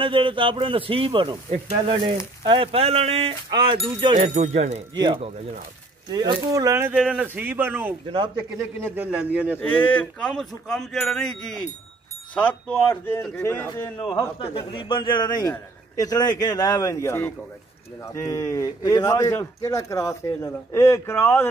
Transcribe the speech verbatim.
ਜਿਹੜੇ ਤਾਂ ਆਪਣੇ ਨਸੀਬ ਨੂੰ ਇੱਕ ਪਹਿਲਾ ਨੇ ਇਹ ਪਹਿਲਾ ਨੇ ਆ ਦੂਜਾ ਇਹ ਦੂਜਾ ਨੇ ਠੀਕ ਹੋ ਗਿਆ ਜਨਾਬ ਤੇ ਅਗੂ ਲੈਣੇ ਜਿਹੜੇ ਨਸੀਬ ਨੂੰ ਜਨਾਬ ਤੇ ਕਿੰਨੇ ਕਿੰਨੇ ਦਿਨ ਲੈਂਦੀਆਂ ਨੇ ਇਹ ਕੰਮ ਸੁ ਕੰਮ ਜਿਹੜਾ ਨਹੀਂ ਜੀ सात तो आठ दिन छह दिन हफ्ता तकरीबन जेड़ा नहीं इतने के लै वेंदियां ठीक हो गया जनाब ते ए जनाब केड़ा क्रॉस है इनदा ए क्रॉस